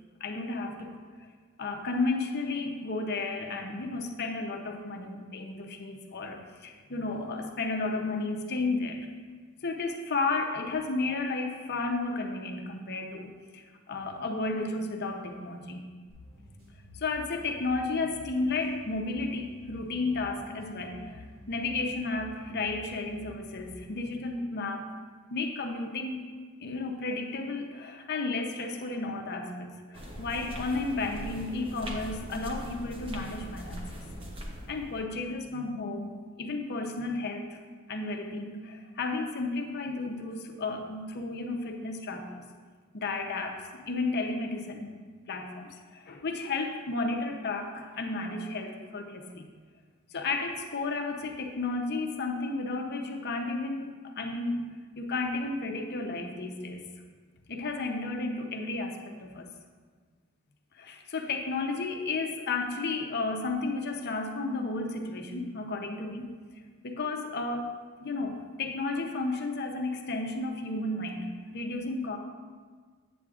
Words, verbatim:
I don't have to uh, conventionally go there and you know spend a lot of money paying the fees, or you know uh, spend a lot of money staying there. So it is far. It has made our life far more convenient compared to uh, a world which was without technology. So I'd say technology has streamlined mobility, routine tasks as well. Navigation app, ride sharing services, digital map make commuting you know predictable and less stressful in all the aspects. While online banking, e-commerce allow people to manage finances and purchases from home, even personal health and well-being have been simplified through, through, uh, through you know fitness trackers, diet apps, even telemedicine platforms, which help monitor, track, and manage health effortlessly. So at its core, I would say technology is something without which you can't even, I mean, you can't even predict your life these days. It has entered into every aspect of us. So technology is actually uh, something which has transformed the whole situation, according to me, because uh, you know technology functions as an extension of human mind, reducing cost